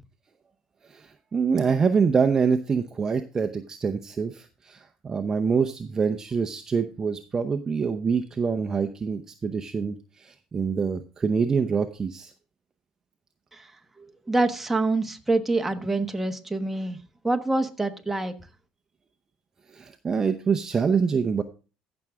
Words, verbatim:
Mm, I haven't done anything quite that extensive. Uh, my most adventurous trip was probably a week long hiking expedition in the Canadian Rockies. That sounds pretty adventurous to me. What was that like? Uh, it was challenging, but